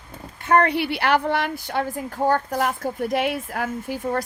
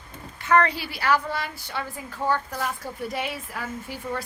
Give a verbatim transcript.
Parahibi Avalanche. I was in Cork the last couple of days and people were